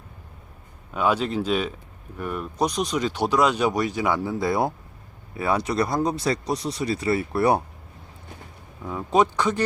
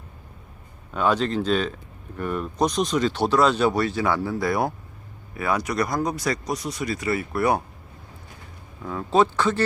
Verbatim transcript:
아직 이제 그 꽃수술이 도드라져 보이지는 않는데요. 예, 안쪽에 황금색 꽃수술이 들어 있고요. 어, 꽃 크기